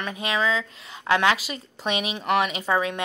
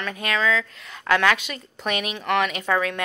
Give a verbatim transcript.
Arm and Hammer. I'm actually planning on, if I remember,